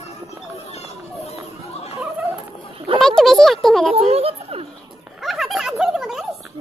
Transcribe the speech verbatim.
আমরা একটু বেশি অ্যাক্টিভ হয়ে যাচ্ছে।